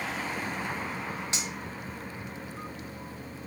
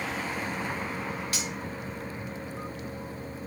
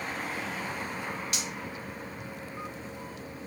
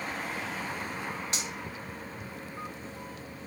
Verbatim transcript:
(no speech)